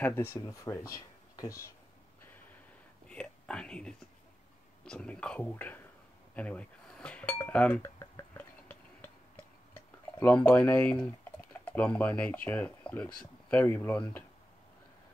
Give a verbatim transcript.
had this in the fridge because, yeah, I needed something cold. Anyway, um, blonde by name, blonde by nature, looks very blonde.